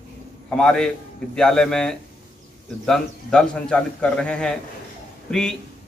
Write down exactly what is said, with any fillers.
हमारे विद्यालय में दल संचालित कर रहे हैं प्री